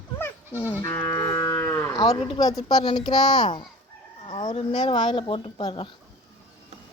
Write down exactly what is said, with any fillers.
அவர் வீட்டுக்கு வச்சுப்பார் நினைக்கிறா. அவர் நேரம் வாயில் போட்டுப்பார்றா.